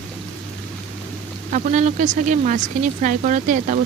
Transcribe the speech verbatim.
আপোনালোকে চাগে মাছখিনি ফ্ৰাই কৰোঁতে এটা